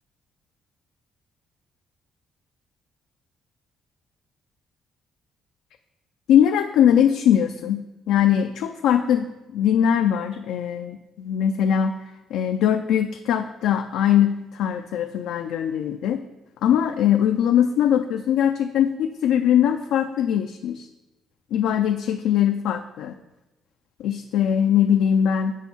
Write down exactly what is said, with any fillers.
Dinler hakkında ne düşünüyorsun? Yani çok farklı dinler var. Eee, mesela eee, Dört Büyük Kitap da aynı Tanrı tarafından gönderildi. Ama eee, uygulamasına bakıyorsun gerçekten hepsi birbirinden farklı gelişmiş. İbadet şekilleri farklı. İşte ne bileyim ben